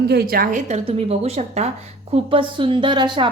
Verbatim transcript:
घ्यायचे आहे. तर तुम्ही बघू शकता खूपच सुंदर अशा